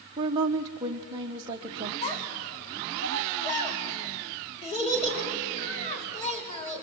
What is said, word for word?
For a moment, Gwynplaine was like a duckling.